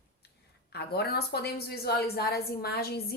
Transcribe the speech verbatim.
Agora nós podemos visualizar as imagens